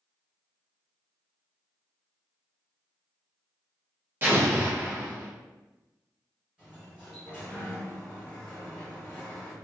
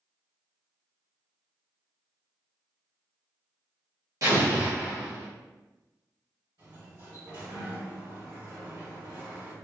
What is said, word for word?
(no speech)